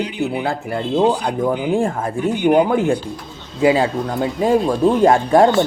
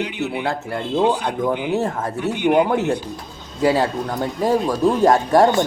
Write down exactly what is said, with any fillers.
ટીમોના ખેલાડીઓ આગેવાનોની હાજરી જોવા મળી હતી, જેને આ ટુર્નામેન્ટને વધુ યાદગાર